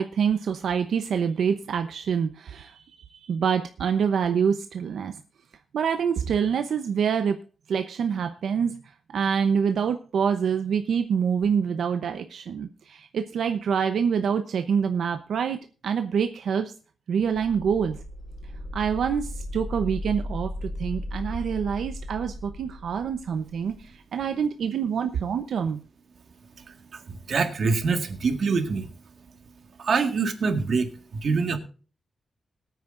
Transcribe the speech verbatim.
I think society celebrates action but undervalues stillness. But I think stillness is where reflection happens, and without pauses, we keep moving without direction. It's like driving without checking the map, right? And a break helps realign goals. I once took a weekend off to think, and I realized I was working hard on something and I didn't even want long term. That resonates deeply with me. I used my break during a